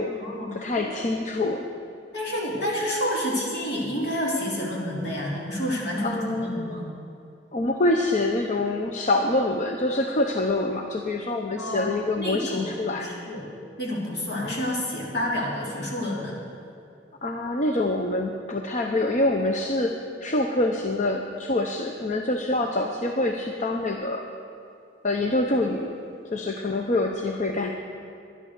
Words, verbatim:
不太清楚。但是你但是硕士期间也应该要写写论文的呀，你们硕士完全不做论文吗？我们会写那种小论文，就是课程论文嘛。就比如说我们写了一个模型出来，那种不算，是要写发表的学术论文。啊，那种我们不太会有，因为我们是授课型的硕士，可能就需要找机会去当那个呃研究助理，就是可能会有机会干。